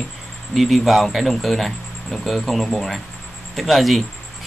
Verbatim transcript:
đi đi vào cái động cơ này, động cơ không đồng bộ này. Tức là gì?